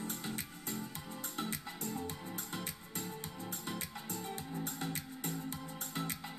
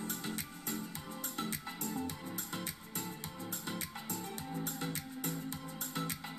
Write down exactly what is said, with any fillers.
(no speech)